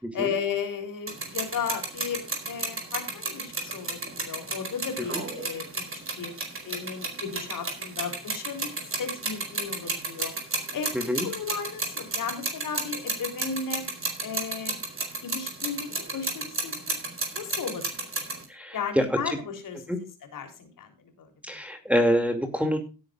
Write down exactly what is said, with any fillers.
Hı hı. Eee, ya da bir, eee, partner ilişkisi olabiliyor. Orada da Hı bir, hı. eee, ilişkinin gidişatında başarılı hissetmediği olabiliyor. Eee, Hı bu hı. konular nasıl? Ya, mesela bir ebeveynle, eee, ilişkindeki başarısızlık nasıl olabilir? Ya, Yani, nerede açık Hı başarısız hı. hissedersin kendini böyle bir noktada? Eee, bu konu